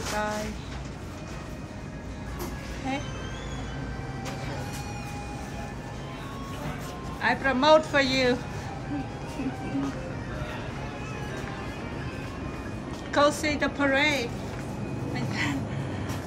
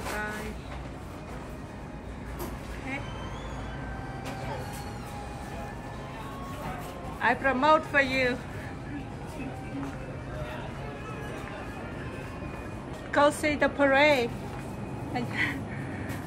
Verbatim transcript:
Guys. Hey. I promote for you. Go see the parade.